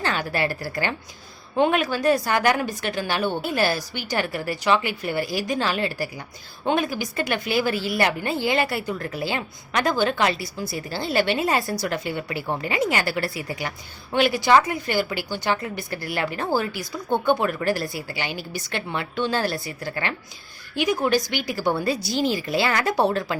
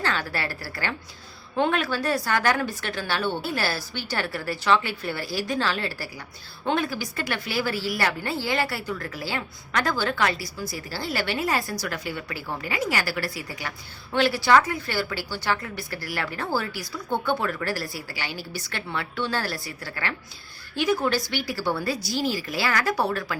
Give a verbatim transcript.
நான் அதை தான் எடுத்துருக்கிறேன். உங்களுக்கு வந்து சாதாரண பிஸ்கட் இருந்தாலும் ஓகே, இல்லை ஸ்வீட்டாக இருக்கிறது சாக்லேட் ஃப்ளேவர் எதுனாலும் எடுத்துக்கலாம். உங்களுக்கு பிஸ்கட்டில் ஃப்ளேவர் இல்லை அப்படின்னா ஏலக்காய் தூள் இருக்கு இல்லையா, அதை ஒரு கால் டீஸ்பூன் சேர்த்துக்காங்க. இல்லை வெனிலா எசன்ஸோட ஃப்ளேவர் பிடிக்கும் அப்படின்னா நீங்கள் அதை கூட சேர்த்துக்கலாம். உங்களுக்கு சாக்லேட் ஃப்ளேவர் பிடிக்கும், சாக்லேட் பிஸ்கட் இல்லை அப்படின்னா ஒரு டீஸ்பூன் கொக்கோ பவுடர் கூட இதில் சேர்த்துக்கலாம். இன்றைக்கி பிஸ்கட் மட்டும் தான் அதில் சேர்த்துருக்கிறேன். இது கூட ஸ்வீட்டுக்கு இப்போ வந்து ஜீனி இருக்கு இல்லையா, அதை பவுடர் பண்ணி